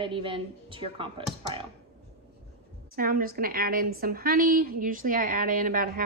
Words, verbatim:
it even to your compost pile. So now I'm just going to add in some honey. Usually I add in about a half